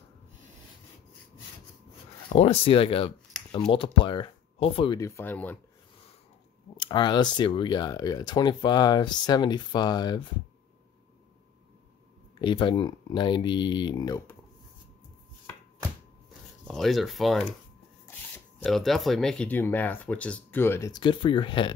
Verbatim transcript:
I want to see like a, a multiplier. Hopefully we do find one. All right, let's see what we got. We got twenty-five, seventy-five, eighty-five, ninety. Nope. Oh, these are fun. It'll definitely make you do math, which is good. It's good for your head.